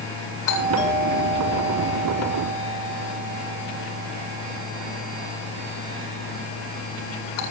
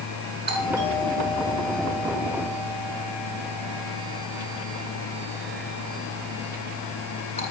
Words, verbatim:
(no speech)